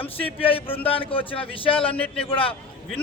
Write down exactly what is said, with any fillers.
MCPI బృందానికి వచ్చిన విషయాలన్నింటినీ కూడా